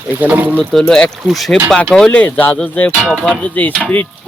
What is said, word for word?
এখানে মূলত হলো একটু শেপ পাকা হইলে জাহাজের যে প্রপার যে স্পিড